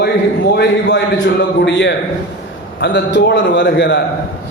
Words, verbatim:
மோஹிபா என்று சொல்லக்கூடிய அந்த தோழர் வருகிறார்.